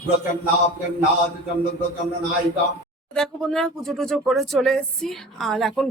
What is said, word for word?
দেখো বন্ধুরা পুজো টুজো করে চলে এসেছি আর এখন